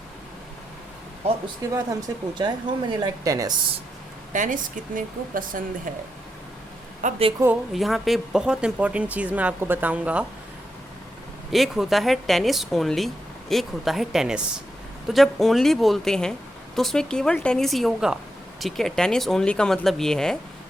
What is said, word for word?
और उसके बाद हमसे पूछा है how many like tennis, tennis कितने को पसंद है। अब देखो यहाँ पे बहुत इंपॉर्टेंट चीज़ मैं आपको बताऊँगा, एक होता है टेनिस ओनली, एक होता है टेनिस। तो जब ओनली बोलते हैं तो उसमें केवल टेनिस ही होगा, ठीक है। टेनिस ओनली का मतलब ये है